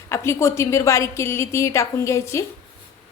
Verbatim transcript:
आपली कोथिंबीर बारीक केलेली तीही टाकून घ्यायची.